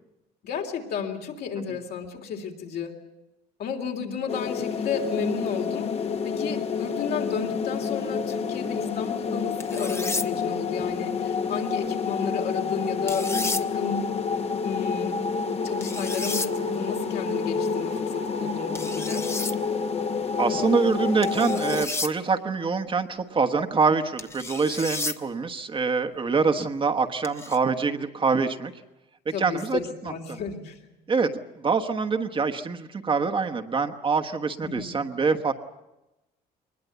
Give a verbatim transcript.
Gerçekten mi? Çok Hı hı. enteresan, çok şaşırtıcı. Ama bunu duyduğuma da aynı şekilde memnun oldum. Peki, Ürdün'den döndükten sonra Türkiye'de, İstanbul'da nasıl bir arama sürecin oldu? Yani hangi ekipmanları aradın ya da birtakım, ımm, çalıştaylara mı katıldın? Nasıl kendini geliştirme fırsatı buldun bu hobiyle? Aslında Ürdün'deyken, eee, proje takvimi yoğunken çok fazla, hani, kahve içiyorduk ve dolayısıyla en büyük hobimiz, eee, öğle arasında akşam kahveciye gidip kahve içmek ve Tabii, kendimizi ister istemez. ayıltmaktı. Evet, daha sonra dedim ki, "Ya, içtiğimiz bütün kahveler aynı. Ben A şubesine de içsem, B fa"